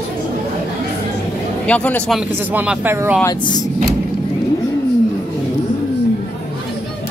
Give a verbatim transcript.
Yeah, I'm filming this one because it's one of my favourite rides.